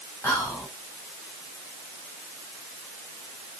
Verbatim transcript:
Oh.